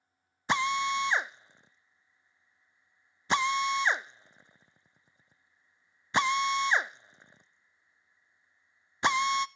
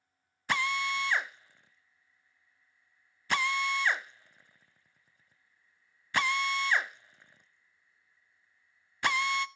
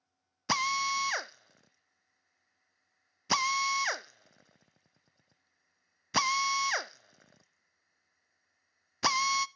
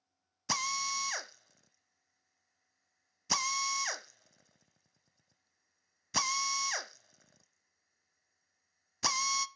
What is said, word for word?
(no speech)